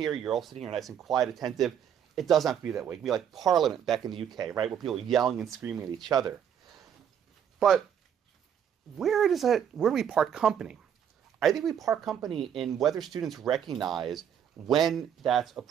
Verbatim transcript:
here, you're all sitting here nice and quiet, attentive. It doesn't have to be that way. It can be like Parliament back in the U K, right, where people are yelling and screaming at each other. But where does that, where do we part company? I think we part company in whether students recognize when that's appropriate.